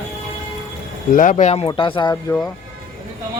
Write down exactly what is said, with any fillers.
લે ભાઈ આ મોટા સાહેબ જો